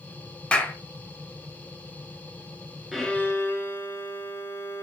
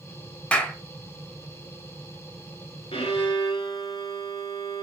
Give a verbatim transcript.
(no speech)